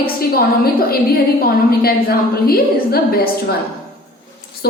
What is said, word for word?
Mixed economy, तो Indian economy का example he is the best one. So